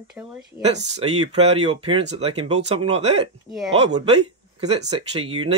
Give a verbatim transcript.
to us. Yeah. That's. Are you proud of your parents that they can build something like that? Yeah. I would be, because that's actually unique.